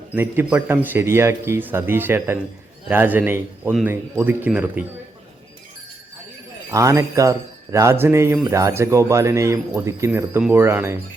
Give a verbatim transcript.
നെറ്റിപ്പട്ടം ശരിയാക്കി സതീശേട്ടൻ രാജനെ ഒന്ന് ഒതുക്കി നിർത്തി. ആനക്കാർ രാജനെയും രാജഗോപാലനെയും ഒതുക്കി നിർത്തുമ്പോഴാണ്